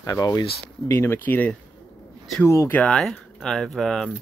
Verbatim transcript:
I've always been a Makita tool guy. I've um,